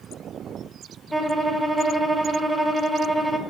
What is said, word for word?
(no speech)